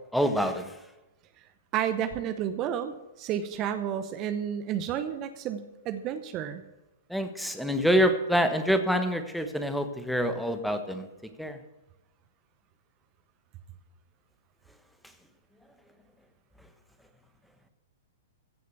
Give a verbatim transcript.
all about it. I definitely will. Safe travels and enjoy your next ad- adventure. Thanks, and enjoy your plan. Enjoy planning your trips, and I hope to hear all about them. Take care.